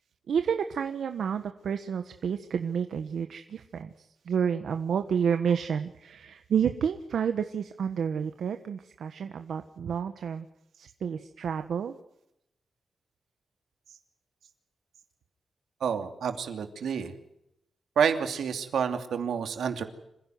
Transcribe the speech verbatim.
Even a tiny amount of personal space could make a huge difference during a multi year mission. Do you think privacy is underrated in discussion about long term space travel? Oh, absolutely. Privacy is one of the most underrated